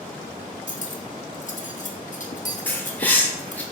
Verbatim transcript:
(no speech)